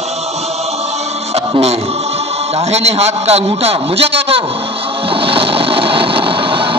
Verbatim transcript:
अपने दाहिने हाथ का अंगूठा मुझे दे दो।